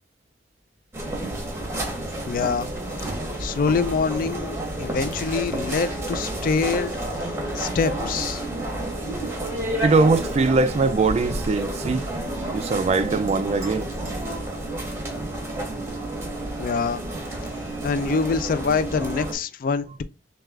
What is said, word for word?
Yeah, slowly morning eventually led to staired steps. It almost feels like my body is saying, see, you survived the morning again. Yeah, and you will survive the next one too.